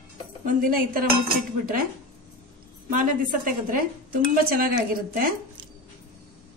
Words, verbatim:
ಒಂದಿನ ಈ ತರ ಮುಚ್ಚಿಟ್ಬಿಟ್ರೆ ಮಾರನೇ ದಿವಸ ತೆಗೆದ್ರೆ ತುಂಬಾ ಚೆನ್ನಾಗಿರುತ್ತೆ.